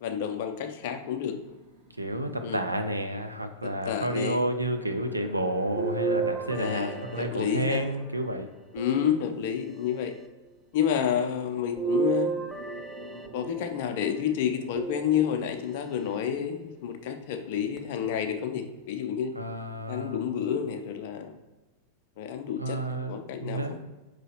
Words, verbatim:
Vận động bằng cách khác cũng được. Kiểu tập Ừm. tạ nè, hoặc Tập là tạ nè. cardio như, kiểu, chạy bộ hay là đạp xe đạp, À, hợp bơi cầu lý ha. thang, kiểu vậy. Ừm, hợp lý, như vậy. Nhưng mà mình cũng, ơ, có cái cách nào để duy trì cái thói quen như hồi nãy chúng ta vừa nói một cách hợp lý hàng ngày được không nhỉ? Ví dụ như ăn Ờ. đúng bữa này, rồi là rồi ăn đủ chất, có Ờ, cách nào không?